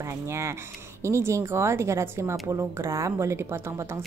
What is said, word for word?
bahannya. Ini jengkol tiga ratus lima puluh gram, boleh dipotong-potong